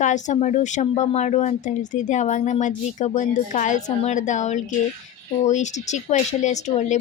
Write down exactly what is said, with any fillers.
ಕಾಲ್ಸ ಮಾಡು ಶಂಬ ಮಾಡು ಅಂತ ಹೇಳ್ತಿದ್ದೆ. ಅವಾಗ ನಮ್ಮ ಮದ್ವಿಕ ಬಂದು ಕಾಲ್ಸ ಮಾಡ್ದ ಅವಳಿಗೆ. ಓ ಇಷ್ಟು ಚಿಕ್ಕ ವಯಸ್ಸಲ್ಲಿ ಎಷ್ಟು ಒಳ್ಳೆ